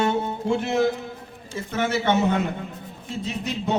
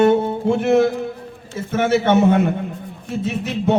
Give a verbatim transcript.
ਕੁਝ ਇਸ ਤਰ੍ਹਾਂ ਦੇ ਕੰਮ ਹਨ ਕਿ ਜਿਸ ਦੀ